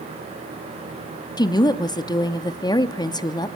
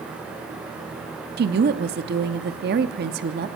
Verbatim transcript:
She knew it was the doing of the fairy prince who loved